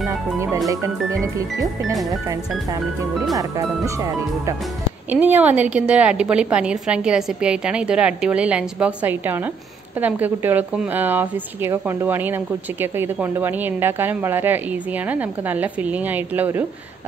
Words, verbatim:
ആ കുഞ്ഞ് ബെല്ലൈക്കൺ കൂടി ഒന്ന് ക്ലിക്ക് ചെയ്യൂ. പിന്നെ നിങ്ങളുടെ ഫ്രണ്ട്സ് ആൻഡ് ഫാമിലിക്കും കൂടി മറക്കാതെ ഒന്ന് ഷെയർ ചെയ്യൂ കേട്ടോ. ഇന്ന് ഞാൻ വന്നിരിക്കുന്നത് അടിപൊളി പനീർ ഫ്രാങ്കി റെസിപ്പി ആയിട്ടാണ്. ഇതൊരു അടിപൊളി ലഞ്ച് ബോക്സ് ആയിട്ടാണ്. അപ്പോൾ നമുക്ക് കുട്ടികൾക്കും ഓഫീസിലേക്കൊക്കെ കൊണ്ടുപോകണമെങ്കിൽ നമുക്ക് ഉച്ചയ്ക്കൊക്കെ ഇത് കൊണ്ടുപോകണമെങ്കിൽ ഉണ്ടാക്കാനും വളരെ ഈസിയാണ്. നമുക്ക് നല്ല ഫില്ലിംഗ് ആയിട്ടുള്ള ഒരു